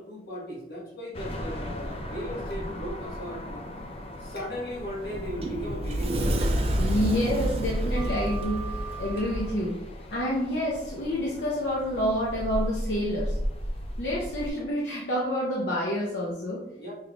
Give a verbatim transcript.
two parties. That's why that uh, real estate brokers are uh, suddenly one day they will become a millionaire. Yes, definitely, I do agree with you. And yes, we discussed about a lot about the sailors. Let's little bit talk about the buyers also. Yep.